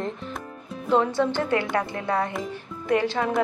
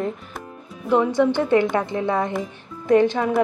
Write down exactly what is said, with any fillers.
दोन चमचे तेल टाकलेलं आहे. तेल छान